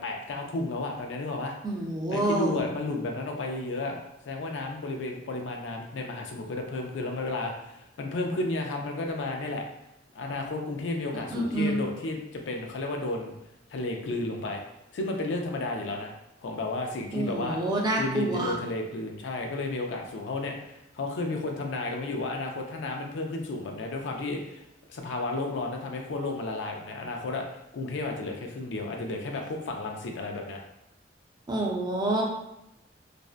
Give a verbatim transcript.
แปดเก้าทุ่มแล้วอะตอนนี้นึกออกปะแต่คิดดูอะมันหลุดแบบนั้นออกไปเยอะๆแสดงว่าน้ำบริเวณปริมาณน้ำในมหาสมุทรก็จะเพิ่มขึ้นแล้วเวลามันเพิ่มขึ้นเนี่ยครับมันก็จะมาได้แหละอนาคตกรุงเทพมีโอกาสสูงที่โดนที่จะเป็นเขาเรียกว่าโดนทะเลกลืนลงไปซึ่งมันเป็นเรื่องธรรมดาอยู่แล้วนะของแบบว่าสิ่งที่แบบว่าดินโดนทะเลกลืนใช่ก็เลยมีโอกาสสูงเขาเนี่ยเขาเคยมีคนทำนายกันมาอยู่ว่าอนาคตถ้าน้ำมันเพิ่มขึ้นสูงแบบนี้ด้วยความที่สภาวะโลกร้อนนั้นทำให้ขั้วโลกมันละลายในอนาคตอะกรุงเทพอาจจะเหลือแค่ครึ่งเดียวอาจจะเหลือแค่แบบพวกฝั่งรังสิตอะไรแบบนั้นโอ้